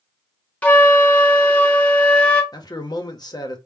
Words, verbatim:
After a moment's sad